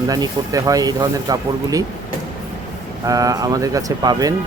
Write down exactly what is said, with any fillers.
আমদানি করতে হয় এই ধরনের কাপড়গুলি আমাদের কাছে পাবেন।